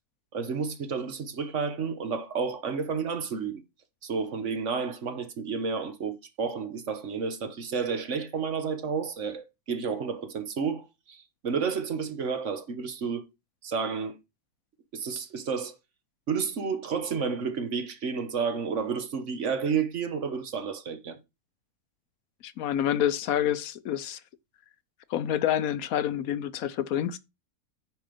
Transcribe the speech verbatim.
Also musste ich mich da so ein bisschen zurückhalten und habe auch angefangen, ihn anzulügen. So von wegen, nein, ich mache nichts mit ihr mehr und so versprochen, dies, das und jenes. Natürlich sehr, sehr schlecht von meiner Seite aus, äh, gebe ich auch hundert Prozent zu. Wenn du das jetzt so ein bisschen gehört hast, wie würdest du sagen, ist das, ist das, würdest du trotzdem meinem Glück im Weg stehen und sagen, oder würdest du wie er reagieren oder würdest du anders reagieren? Ich meine, am Ende des Tages ist komplett deine Entscheidung, mit wem du Zeit verbringst.